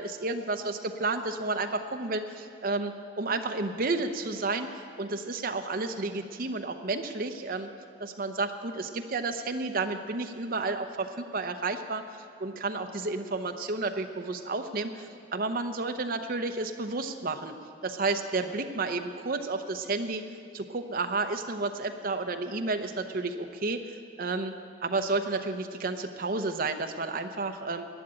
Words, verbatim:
ist irgendwas, was geplant ist, wo man einfach gucken will, ähm, um einfach im Bilde zu sein. Und das ist ja auch alles legitim und auch menschlich, ähm, dass man sagt, gut, es gibt ja das Handy, damit bin ich überall auch verfügbar, erreichbar und kann auch diese Information natürlich bewusst aufnehmen. Aber man sollte natürlich es bewusst machen. Das heißt, der Blick mal eben kurz auf das Handy zu gucken, aha, ist eine WhatsApp da oder eine E-Mail, ist natürlich okay. Ähm, aber es sollte natürlich nicht die ganze Pause sein, dass man einfach ähm,